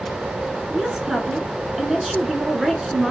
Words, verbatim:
Yes, Papa, unless you give her right tomorrow.